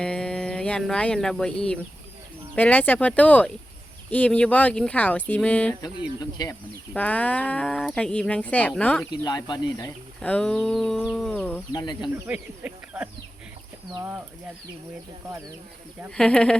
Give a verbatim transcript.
เออยันว่ายันเราบ่อิ่มเป็นไรจะพอตู้อิ่มอยู่บ่กินข้าวสีมือทั้งอิ่มทั้งแซ่บมันนี่ป้าทั้งอิ่มทั้งแซ่บเนาะกินหลายปานนี้ได้โอ้นั่นแหละจังบ่อยากรีบเวทก่อนจับ